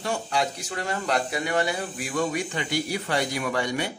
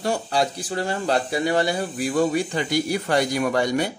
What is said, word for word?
तो आज की वीडियो में हम बात करने वाले हैं Vivo V thirty E five G mobile में